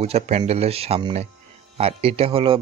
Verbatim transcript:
পূজা প্যান্ডেলের সামনে। আর এটা হলো